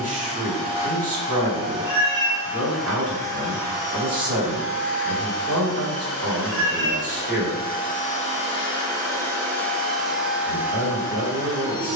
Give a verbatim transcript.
shrieked and scrambled, growing out of them of a sudden, and he flung up his arms with a mascara. An ungovernable